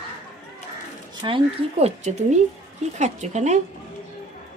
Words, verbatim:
Shine কি করছো তুমি? কি খাচ্ছ এখানে?